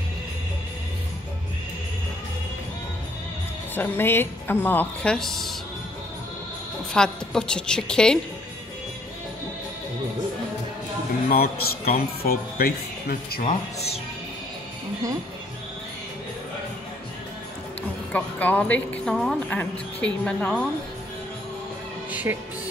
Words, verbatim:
So me and Marcus have had the butter chicken. And Mark's gone for beef madras. Mm-hmm. We've got garlic naan and keema naan, chips